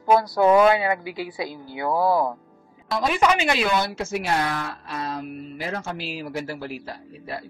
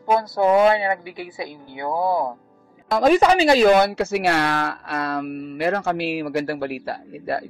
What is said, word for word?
sponsor na nagbigay sa inyo. Nandito kami ngayon kasi nga um, meron kami magandang balita.